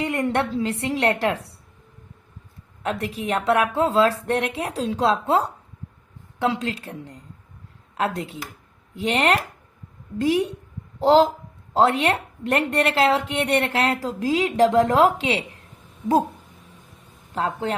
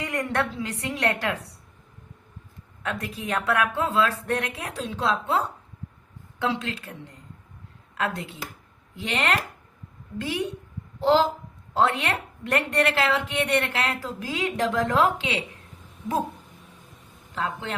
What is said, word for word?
fill in the missing letters. अब देखिए यहाँ पर आपको वर्ड्स दे रखे हैं तो इनको आपको कंप्लीट करने हैं. अब देखिए ये बी ओ और ये ब्लैंक दे रखा है और के दे रखा है तो बी डबल ओ के बुक. तो आपको